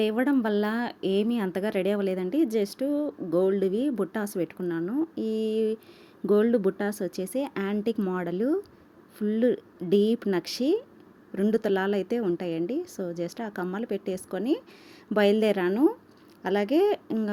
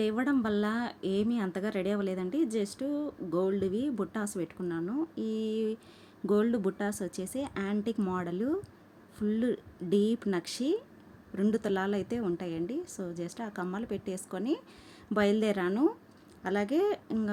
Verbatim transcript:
ఇవ్వడం వల్ల ఏమీ అంతగా రెడీ అవ్వలేదండి. జస్ట్ గోల్డ్వి బుట్టాస్ పెట్టుకున్నాను. ఈ గోల్డ్ బుట్టాస్ వచ్చేసి యాంటిక్ మోడలు, ఫుల్ డీప్ నక్షి, రెండు తులాలు అయితే ఉంటాయండి. సో జస్ట్ ఆ కమ్మలు పెట్టేసుకొని బయలుదేరాను. అలాగే ఇంకా